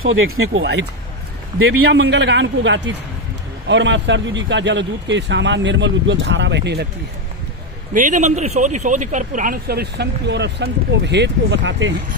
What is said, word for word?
तो देखने को आई थी। देवियां मंगल गान को गाती थी और मां सरजू जी का जलदूत के सामान निर्मल उज्ज्वल धारा बहने लगती है। वेद मंत्र शोध शोध कर पुराण सब संत और संत को भेद को बताते हैं।